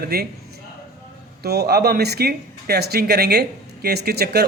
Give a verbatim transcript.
दें। तो अब हम इसकी टेस्टिंग करेंगे कि इसके चक्कर